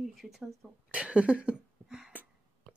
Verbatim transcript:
去厕所。